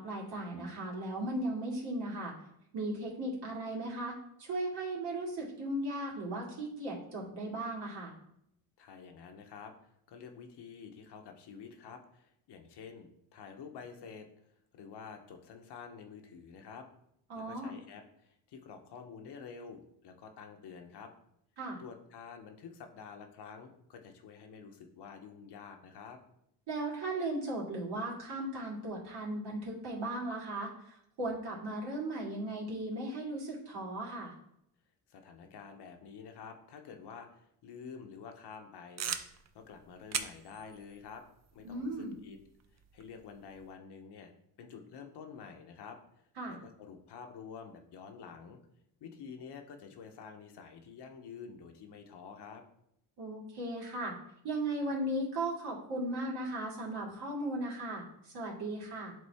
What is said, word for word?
รายจ่ายนะคะแล้วมันยังไม่ชินนะคะมีเทคนิคอะไรไหมคะช่วยให้ไม่รู้สึกยุ่งยากหรือว่าขี้เกียจจดได้บ้างอะค่ะถ้าอย่างนั้นนะครับก็เลือกวิธีที่เข้ากับชีวิตครับอย่างเช่นถ่ายรูปใบเสร็จหรือว่าจดสั้นๆในมือถือนะครับแล้วก็ใช้แอปที่กรอกข้อมูลได้เร็วแล้วก็ตั้งเตือนครับตรวจการบันทึกสัปดาห์ละครั้งก็จะช่วยให้ไม่รู้สึกว่ายุ่งยากนะครับแล้วถ้าลืมโจทย์หรือว่าข้ามการตรวจทันบันทึกไปบ้างล่ะคะควรกลับมาเริ่มใหม่ยังไงดีไม่ให้รู้สึกท้อค่ะสถานการณ์แบบนี้นะครับถ้าเกิดว่าลืมหรือว่าข้ามไปเนี่ยก็กลับมาเริ่มใหม่ได้เลยครับไม่ต้องรู้สึกผิดให้เลือกวันใดวันหนึ่งเนี่ยเป็นจุดเริ่มต้นใหม่นะครับแล้วก็สรุปภาพรวมแบบย้อนหลังวิธีนี้ก็จะช่วยสร้างนิสัยที่ยั่งยืนโดยที่ไม่ท้อครับโอเคค่ะยังไงวันนี้ก็ขอบคุณมากนะคะสำหรับข้อมูลนะคะสวัสดีค่ะ